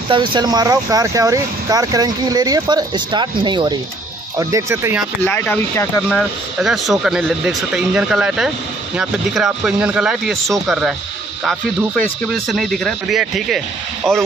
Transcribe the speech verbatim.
तभी सेल मार रहा हूँ, कार क्या हो रही है, कार क्रैंकिंग ले रही है पर स्टार्ट नहीं हो रही। और देख सकते हैं यहाँ पे लाइट अभी क्या करना है, अगर शो करने ले, देख सकते हैं इंजन का लाइट है यहाँ पे दिख रहा है आपको, इंजन का लाइट ये शो कर रहा है। काफ़ी धूप है इसकी वजह से नहीं दिख रहा है, ठीक है। और